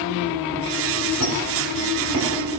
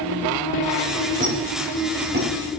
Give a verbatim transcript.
(no speech)